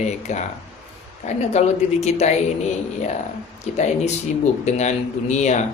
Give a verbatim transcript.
mereka. Karena kalau di kita ini ya kita ini sibuk dengan dunia.